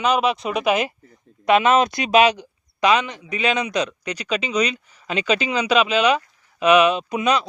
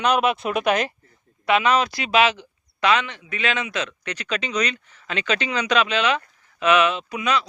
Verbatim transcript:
तानावर बाग सोडत आहे। तानावरची बाग ताण दिल्यानंतर त्याची कटिंग होईल आणि कटिंग नंतर आपल्याला पुन्हा